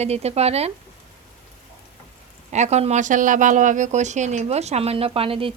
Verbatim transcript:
দিতে পারেন। এখন মশলা ভালোভাবে কষিয়ে নিব। সামান্য পানি দিচ্ছি।